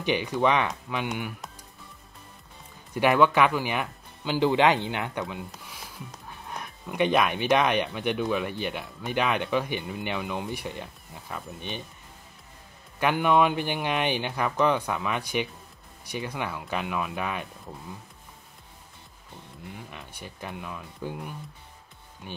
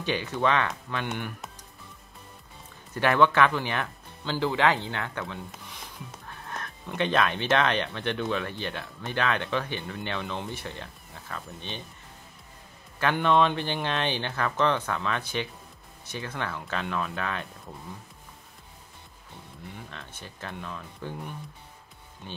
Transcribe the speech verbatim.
เก๋คือว่ามันเสียดายว่ากราฟตัวเนี้ยมันดูได้อย่างนี้นะแต่มันมันขยายไม่ได้อะมันจะดูละเอียดอะไม่ได้แต่ก็เห็นแนวโน้มเฉยๆนะครับวันนี้การนอนเป็นยังไงนะครับก็สามารถเช็คเช็คลักษณะของการนอนได้ผมผมอ่าเช็คการนอนปึ้ง